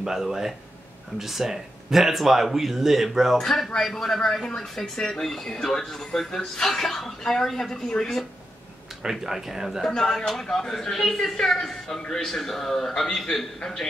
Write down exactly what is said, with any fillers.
by the way. I'm just saying. That's why we live, bro. It's kind of bright, but whatever. I can like fix it. No, you can't. Do I just look like this? Oh god. I already have to pee. I, I can't have that. I'm not. I want to go. Hey, sisters. I'm Grayson. Uh, I'm Ethan. I'm James.